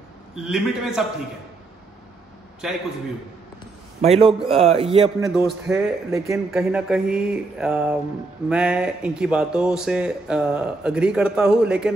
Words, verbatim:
Limit में सब ठीक है, चाहे कुछ भी हो। भाई लोग ये अपने दोस्त है, लेकिन कहीं ना कहीं आ, मैं इनकी बातों से अग्री करता हूँ, लेकिन